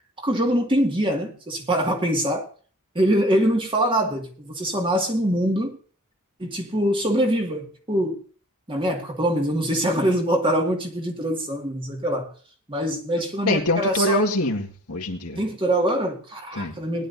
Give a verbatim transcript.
Porque o jogo não tem guia, né? Se você parar pra pensar, ele, ele não te fala nada. Tipo, você só nasce no mundo e, tipo, sobreviva. Tipo, na minha época, pelo menos, eu não sei se agora eles botaram algum tipo de introdução, não sei o que lá. Mas, mas tipo, na minha Bem, tem um tutorialzinho só... hoje em dia. Tem tutorial agora? Caraca, tem. Na minha